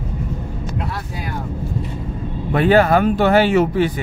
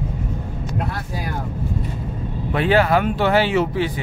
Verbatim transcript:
कहाँ से हैं आप? भैया हम तो हैं यूपी से।